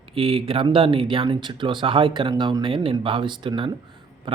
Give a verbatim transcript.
ఈ గ్రంథాన్ని ధ్యానించట్లో సహాయకరంగా ఉన్నాయని నేను భావిస్తున్నాను.